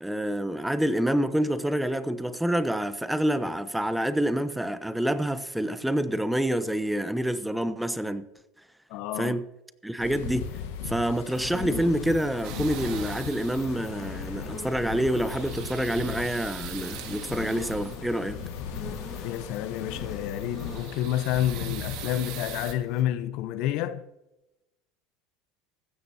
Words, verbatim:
آه، عادل امام ما كنتش بتفرج عليها، كنت بتفرج ع- في اغلب ع- فعلى عادل امام في اغلبها في الافلام الدراميه زي امير الظلام مثلا. اه. فاهم الحاجات دي. فما ترشح لي فيلم كده كوميدي لعادل امام آه، اتفرج عليه، ولو حابب تتفرج عليه معايا ن- نتفرج عليه سوا، ايه رايك؟ يا سلام يا باشا، يا ريت ممكن مثلا من الافلام بتاعت عادل امام الكوميديه.